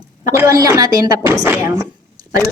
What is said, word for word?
Pakuluan lang natin tapos ayan.